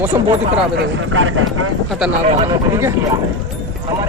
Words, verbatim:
मौसम बहुत ही खराब है, देखो खतरनाक वाला, ठीक है।